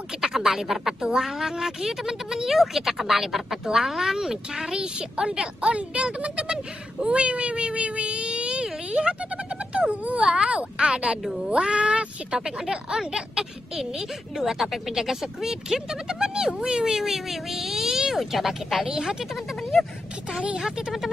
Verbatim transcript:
Kita kembali berpetualang lagi teman-teman. Yuk kita kembali berpetualang mencari si ondel-ondel teman-teman. Wih wih wih wih wih. Lihat tuh teman-teman tuh. Wow, ada dua si topeng ondel-ondel. Eh ini dua topeng penjaga Squid Game teman-teman nih. Wih wih wih wih wih. Coba kita lihat ya teman-teman. Yuk kita lihat ya teman-teman.